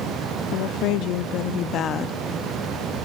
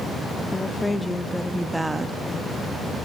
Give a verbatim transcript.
I'm afraid you're going to be bad.